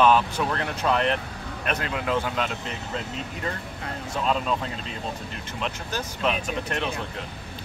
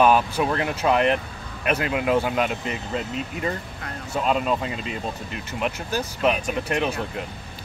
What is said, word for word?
Um, so we're going to try it. As anyone knows, I'm not a big red meat eater, I so I don't know if I'm going to be able to do too much of this, but the potatoes look good.